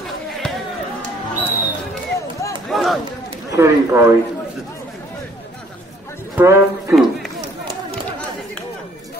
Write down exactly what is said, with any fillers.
Carrying point. Four two.